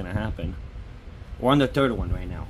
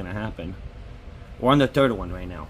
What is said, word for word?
gonna happen. We're on the third one right now.